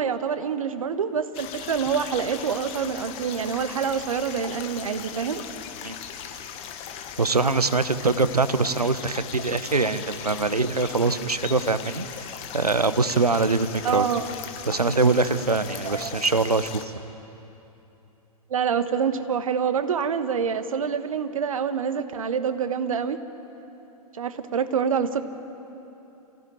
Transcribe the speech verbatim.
يعتبر انجلش برضو، بس الفكره ان هو حلقاته اقصر من اركين، يعني هو الحلقه قصيره زي الانمي عادي، فاهم؟ والصراحه انا سمعت الضجه بتاعته، بس انا قلت اخليه للاخر، يعني لما ما الاقي حاجه خلاص مش حلوه فاهماني ابص بقى على ديفيد ماي كراي، بس انا سايبه للاخر فعلا يعني، بس ان شاء الله اشوفه. لا لا بس لازم تشوفه، حلو. هو برضو عامل زي سولو ليفلينج كده، اول ما نزل كان عليه ضجه جامده قوي، مش عارفه اتفرجت برضو على سولو